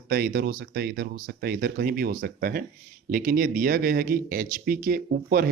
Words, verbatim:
है, इधर हो सकता है, इधर हो सकता है, इधर कहीं भी हो सकता है, लेकिन ये दिया गया है कि एच पी के ऊपर